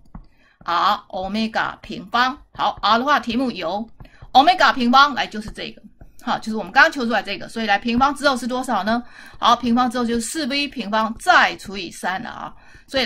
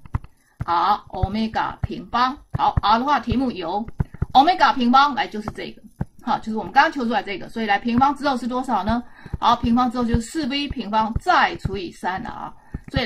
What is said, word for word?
r omega 平方。好 ，r 的话题目有 omega 平方，来就是这个，好，就是我们刚刚求出来这个，所以来平方之后是多少呢？好，平方之后就是 四 v 平方再除以 三 r， 所以